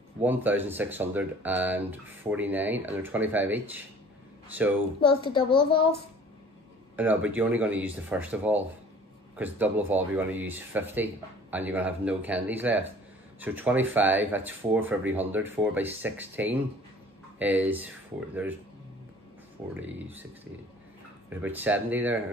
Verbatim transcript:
one thousand six hundred forty-nine, and they're twenty-five each. So well, it's the double evolve. No, but you're only going to use the first evolve, because double evolve you're going to use fifty, and you're going to have no candies left. So twenty-five, that's four for every one hundred. four by sixteen is four. There's forty, sixty. There's about seventy there.